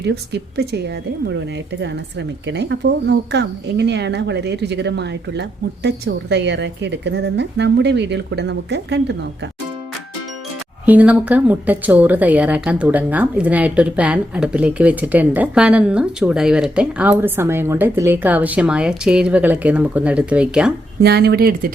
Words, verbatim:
Video skip ചെയ്യാതെ മുഴുവനായിട്ട് കാണാൻ ശ്രമിക്കണേ. അപ്പോൾ നോക്കാം എങ്ങനെയാണ് വളരെ രുചികരമായിട്ടുള്ള മുട്ടച്ചോറ് തയ്യാറാക്കി എടുക്കുന്നതെന്ന് നമ്മുടെ വീഡിയോയിൽ കൂടെ നമുക്ക് കണ്ടു നോക്കാം. ഇനി നമുക്ക് മുട്ടച്ചോറ് തയ്യാറാക്കാൻ തുടങ്ങാം. ഇതിനായിട്ടൊരു പാൻ അടുപ്പിലേക്ക് വെച്ചിട്ടുണ്ട്. പാൻ ഒന്ന് ചൂടായി വരട്ടെ. ആ ഒരു സമയം കൊണ്ട് ഇതിലേക്ക് ആവശ്യമായ ചേരുവകളൊക്കെ നമുക്കൊന്ന് എടുത്തു വെക്കാം. ഞാനിവിടെ എടുത്തിട്ട്